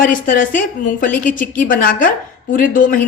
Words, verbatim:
और इस तरह से मूंगफली की चिक्की बनाकर पूरे दो महीने